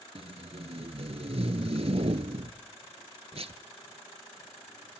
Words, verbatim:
(no speech)